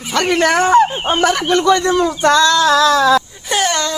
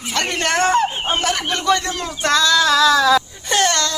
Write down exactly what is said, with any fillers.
Ari na, ang maragol ko din mo sa.